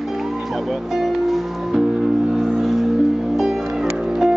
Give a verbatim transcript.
It might work.